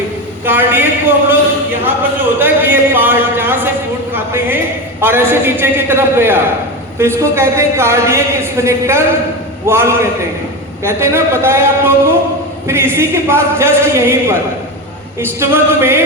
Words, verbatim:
Cardiac को हम लोग यहाँ पर जो होता है कि ये पार्ट जहाँ से फूड खाते हैं और ऐसे नीचे की तरफ गया तो इसको कहते हैं कार्डियक स्फिंक्टर वाल्व कहते हैं, कहते हैं ना, पता है आप लोगों को। फिर इसी के पास जस्ट यहीं पर स्टमक में